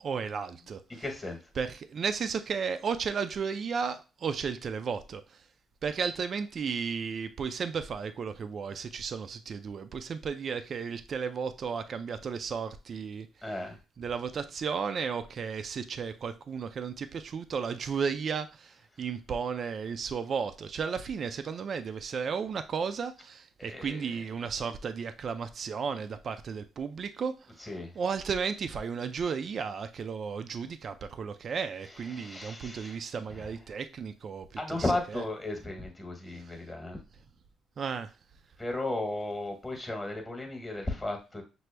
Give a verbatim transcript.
o è l'altro. In che senso? Perché, nel senso che o c'è la giuria o c'è il televoto, perché altrimenti puoi sempre fare quello che vuoi se ci sono tutti e due. Puoi sempre dire che il televoto ha cambiato le sorti eh. della votazione, o che se c'è qualcuno che non ti è piaciuto la giuria impone il suo voto. Cioè alla fine secondo me deve essere o una cosa e quindi una sorta di acclamazione da parte del pubblico, sì. o altrimenti fai una giuria che lo giudica per quello che è, quindi da un punto di vista magari tecnico. Hanno fatto che... esperimenti così in verità, eh? Eh. Però poi c'erano delle polemiche del fatto